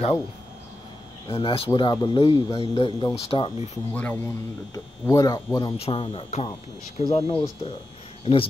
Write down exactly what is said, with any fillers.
go. And that's what I believe. Ain't nothing gonna stop me from what I want to do, what I, what I'm trying to accomplish. Because I know it's there, and it's